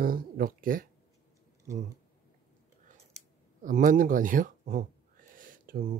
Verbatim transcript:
이렇게 음. 안 맞는 거 아니에요? 어. 좀